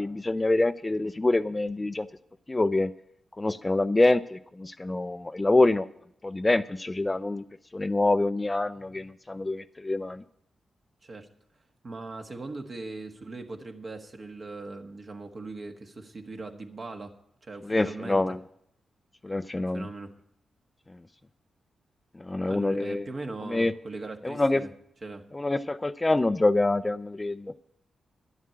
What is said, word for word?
Bisogna avere anche delle figure come dirigente sportivo che conoscano l'ambiente, che conoscano e lavorino un po' di tempo in società, non persone nuove ogni anno che non sanno dove mettere le mani. Certo, ma secondo te su lei potrebbe essere il, diciamo, colui che, che sostituirà Dybala? Cioè Sule è un ufficialmente? fenomeno, Sule è un Un fenomeno. fenomeno. Sì, sì. No, no, è uno Allora, eh, più o che, meno come- quelle è uno che, caratteristiche ce l'ha. è uno che fra qualche anno gioca a Real Madrid.